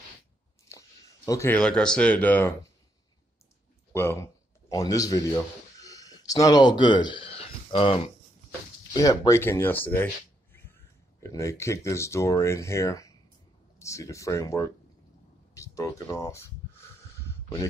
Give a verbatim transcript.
Okay, like I said, uh, well, on this video, it's not all good. Um, we had break-in yesterday, and they kicked this door in here. See the framework is broken off. When they